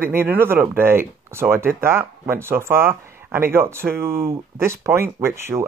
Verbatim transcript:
It needed another update, so I did that, went so far, and it got to this point, which you'll